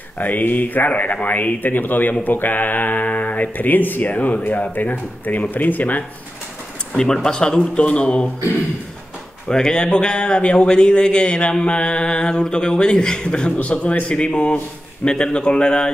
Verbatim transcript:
Ahí, claro, éramos ahí, teníamos todavía muy poca experiencia, ¿no? Apenas teníamos experiencia más. Dimos el paso adulto, no... Pues en aquella época había juveniles que eran más adultos que juveniles, pero nosotros decidimos meternos con la edad